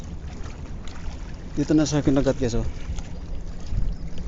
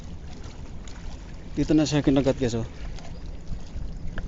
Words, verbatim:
Dito na sa kinagat guys oh.